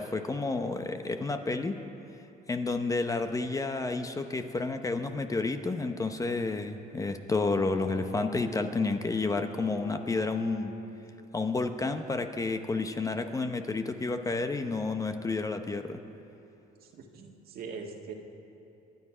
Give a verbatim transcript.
Fue como, eh, era una peli en donde la ardilla hizo que fueran a caer unos meteoritos, entonces esto, lo- los elefantes y tal tenían que llevar como una piedra a un, a un volcán para que colisionara con el meteorito que iba a caer y no, no destruyera la Tierra. Sí, es que